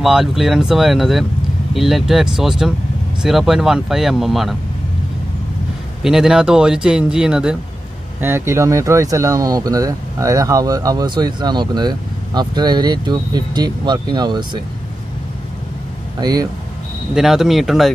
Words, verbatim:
Valve clearance വരുന്നത് ഇൻലെറ്റും എക്സോസ്റ്റും zero point one five M M ആണ്. പിന്നെ ഇതിനകത്ത് ഓയിൽ ചേഞ്ച് ചെയ്യുന്നത് കിലോമീറ്റർ വൈസ് അല്ല നമ്മൾ നോക്കുന്നത്, അതായത് ഹവർ അവേഴ്സ് വൈസ് ആണ് നോക്കുന്നത്. After every to fifty working hours. ഈ ഇതിനകത്ത് മീറ്റർ ഉണ്ടായിരിക്കും.